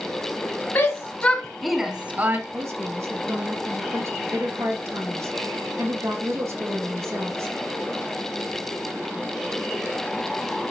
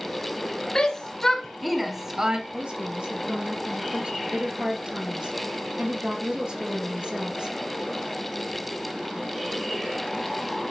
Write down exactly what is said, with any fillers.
Mister Penis! Uh, most humans have grown up in such bitter hard times, and have got little story themselves.